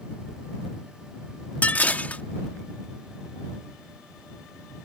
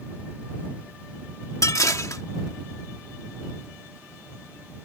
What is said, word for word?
(no speech)